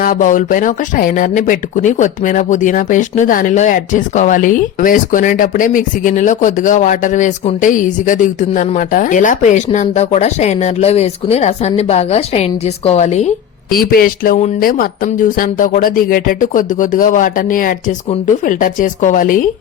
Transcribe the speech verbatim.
ఆ బౌల్ పైన ఒక స్ట్రైనర్ ని పెట్టుకుని కొత్తిమీర పుదీనా పేస్ట్ ను దానిలో యాడ్ చేసుకోవాలి. వేసుకునేటప్పుడే మిక్సీ గిన్నెలో కొద్దిగా వాటర్ వేసుకుంటే ఈజీగా దిగుతుంది అనమాట. ఇలా పేస్ట్ అంతా కూడా స్ట్రైనర్ లో వేసుకుని రసాన్ని బాగా స్ట్రైన్ చేసుకోవాలి. ఈ పేస్ట్ లో ఉండే మొత్తం జ్యూస్ అంతా కూడా దిగేటట్టు కొద్ది కొద్దిగా వాటర్ ని యాడ్ చేసుకుంటూ ఫిల్టర్ చేసుకోవాలి.